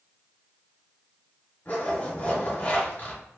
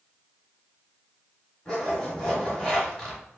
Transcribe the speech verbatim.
(no speech)